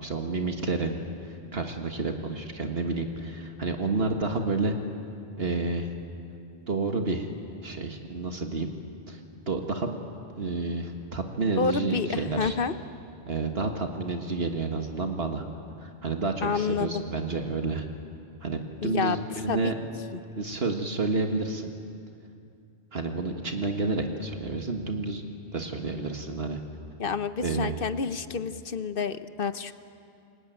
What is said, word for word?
işte o mimikleri karşındakiyle konuşurken ne bileyim. Hani onlar daha böyle eee, doğru bir şey nasıl diyeyim Do- daha eee, tatmin Doğru edici bir... Hı şeyler. hı. Eee, daha tatmin edici geliyor en azından bana. Hani daha çok hissediyorsun Anladım. bence öyle. Hani Ya dümdüz tabii birine ki. sözlü söyleyebilirsin. Hani bunu içinden gelerek de söyleyebilirsin. Dümdüz de söyleyebilirsin. Hani Ya ama biz şu an kendi eee, ilişkimiz için de tartışıyoruz.